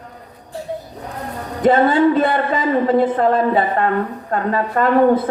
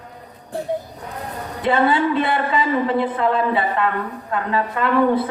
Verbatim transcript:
Jangan biarkan penyesalan datang karena kamu